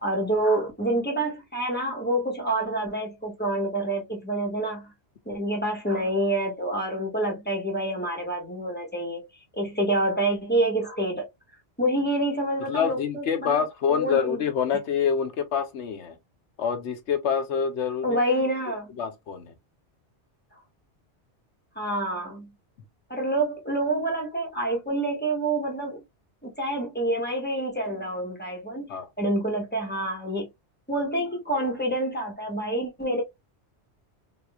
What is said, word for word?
और जो जिनके पास है ना वो कुछ और ज्यादा इसको फ्लॉन्ट कर रहे हैं, इस वजह से ना जिनके पास नहीं है तो और उनको लगता है कि भाई हमारे पास भी होना चाहिए। इससे क्या होता है कि एक स्टेट, मुझे ये नहीं समझ में आता मतलब लोग तो जिनके मतलब पास फोन वो जरूरी होना चाहिए उनके पास नहीं है, और जिसके पास जरूरी वही ना। नहीं उसके पास फोन है। हाँ, और लोग लोगों को लगता है आईफोन लेके वो मतलब चाहे ईएमआई पे ही चल रहा हो उनका आईफोन, हाँ बट उनको लगता है हाँ ये, बोलते हैं कि कॉन्फिडेंस आता है भाई मेरे